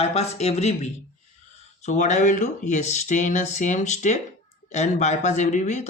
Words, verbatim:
bypass every B. So what I will do? Yes, stay in the same state and bypass every B.